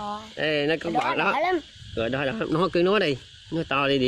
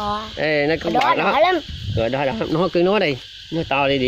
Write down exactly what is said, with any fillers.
Ê, nó cũng bậy đó. Rồi đó đó, nó cứ nó đi, nó to đi đi.